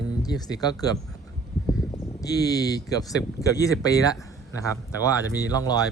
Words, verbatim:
ยี่สิบสี่ก็เกือบยี่เกือบสิบเกือบยี่สิบปีแล้วนะครับแต่ว่าอาจจะมีร่องรอย